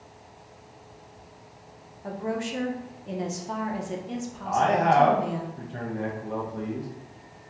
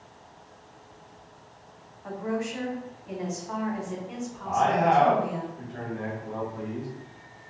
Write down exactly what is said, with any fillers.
A grocer, in as far as it is possible I have, to a man. Returned Nick, well pleased.